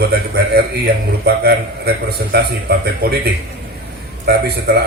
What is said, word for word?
anggota D P R R I yang merupakan representasi partai politik. Tapi setelah